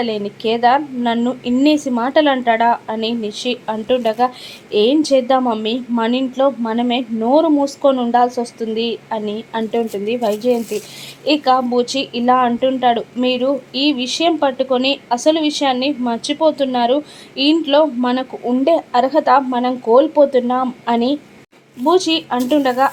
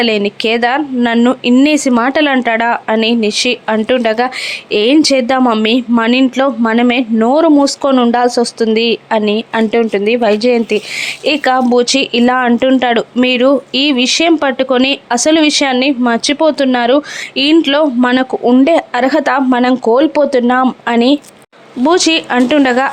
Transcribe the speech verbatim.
లేని కేదార్ నన్ను ఇన్నేసి మాటలు అంటాడా అని నిషి అంటుండగా, ఏం చేద్దాం మమ్మీ, మన ఇంట్లో మనమే నోరు మూసుకొని ఉండాల్సి వస్తుంది అని అంటుంటుంది వైజయంతి. ఇక బూచి ఇలా అంటుంటాడు, మీరు ఈ విషయం పట్టుకొని అసలు విషయాన్ని మర్చిపోతున్నారు, ఇంట్లో మనకు ఉండే అర్హత మనం కోల్పోతున్నాం అని బూచి అంటుండగా,